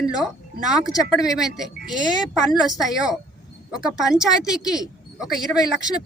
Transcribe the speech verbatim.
లో నాకు చెప్పడం ఏమైతే ఏ పనులు వస్తాయో ఒక పంచాయతీకి ఒక ఇరవై లక్షల